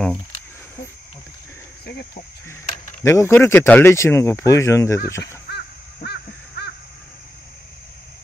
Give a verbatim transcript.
어. 세게 톡 쳐. 내가 그렇게 달래치는 거 보여줬는데도 잠깐.